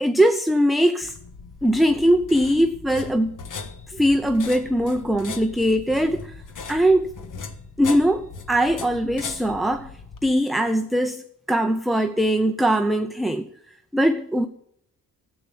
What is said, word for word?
It just makes drinking tea feel a, feel a bit more complicated. And you know, I always saw tea as this comforting, calming thing. But